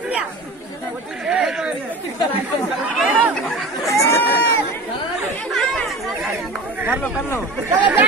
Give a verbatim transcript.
कर लो कर लो